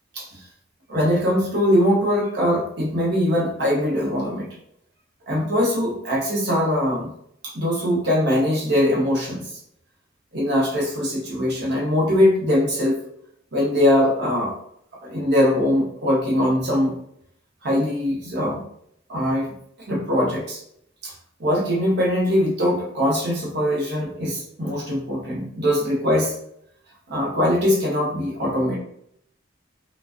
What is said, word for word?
When it comes to remote work, or it may be even hybrid environment, employees who access are uh, those who can manage their emotions in a stressful situation and motivate themselves when they are uh, in their home working on some highly uh, uh, kind of projects. Work independently without constant supervision is most important. Those requires uh, qualities cannot be automated.